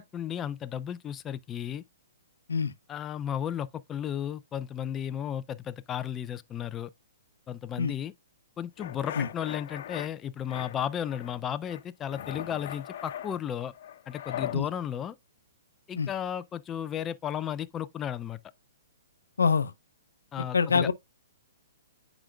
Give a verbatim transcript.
ఉన్నట్టుండి అంత డబ్బులు చూసేసరికి హ్మ్. ఆహ్, మా వోళ్ళు ఒక్కొక్కళ్ళు కొంతమంది ఏమో పెద్ద పెద్ద కార్‌లు తీసేసుకున్నారు. హ్మ్. కొంతమంది కొంచెం బుర్ర హ్మ్. పెట్టినోళ్ళేంటంటే ఇప్పుడు మా బాబాయ్ ఉన్నాడు. మా బాబాయ్ అయితే చాలా తెలివిగా ఆలోచించి పక్క ఊర్లో అంటే కొద్దిగా హ్మ్. దూరంలో హ్మ్. ఇంకా కొంచెం వేరే పొలం అది కొనుక్కున్నాడనమాట. ఓహో! ఆ! ఇక్కడ కొద్దిగా కాకు